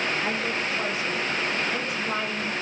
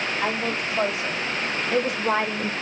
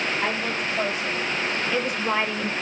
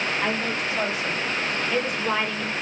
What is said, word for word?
I moved closer. It was riding